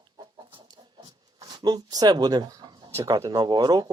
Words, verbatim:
Ну, все, будемо чекати Нового року.